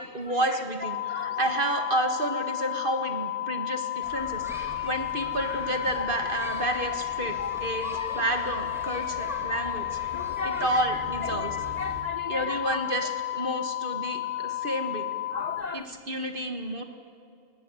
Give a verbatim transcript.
voice within. I have also noticed how it bridges differences when people together ba- uh, barriers fade, age, background, culture, language. It all dissolves. Everyone just moves to the same beat. It's unity in motion.